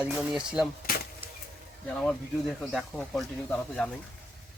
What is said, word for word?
আজকে নিয়ে এসেছিলাম, যারা আমার ভিডিও দেখো দেখো কন্টিনিউ তারা তো জানোই,